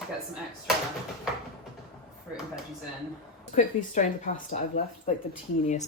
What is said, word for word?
get some extra fruit and veggies in. Quickly strain the pasta I've left like the teeniest